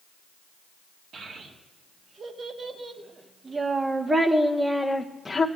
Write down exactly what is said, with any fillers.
You're running out of time.